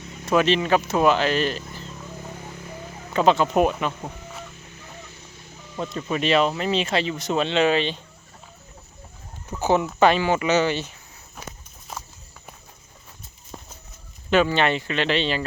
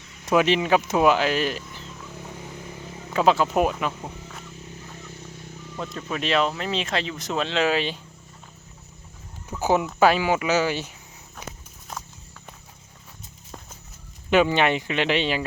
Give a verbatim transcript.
ถั่วดินกับถั่วไอ้กระบักกระโพดเนาะหมดอยู่ผู้เดียวไม่มีใครอยู่สวนเลยทุกคนไปหมดเลยเริ่มใหญ่ขึ้นเลยได้ยัง